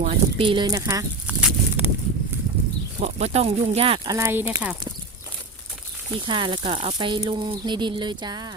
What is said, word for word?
หัวทุกปีเลยนะคะบ่ต้องยุ่งยากอะไรนะคะนี่ค่ะแล้วก็เอาไปลงในดินเลยจ้า